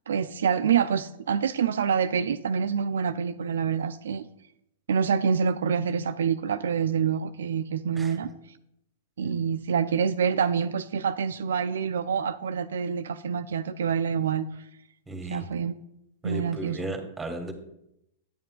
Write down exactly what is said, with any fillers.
Pues sí, al- mira, pues antes que hemos hablado de pelis, también es muy buena película, la verdad es que yo no sé a quién se le ocurrió hacer esa película, pero desde luego que, que es muy buena. Y si la quieres ver también, pues fíjate en su baile y luego acuérdate del de Café Macchiato que baila igual. O sea, Y, fue muy oye, pues gracioso. mira, hablando